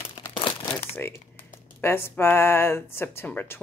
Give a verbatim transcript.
let's see, Best Buy, September